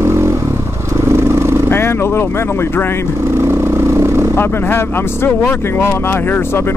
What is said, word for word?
and a little mentally drained. I've been have I'm still working while I'm out here, so I've been